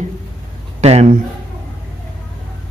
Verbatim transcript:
ten